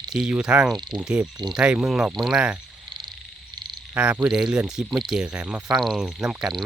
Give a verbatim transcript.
ที่อยู่ทางกรุงเทพกรุงไทยเมืองนอกเมืองหน้าหาผู้ใดเลื่อนคลิปไม่เจอค่ะมาฟังน้ำกัน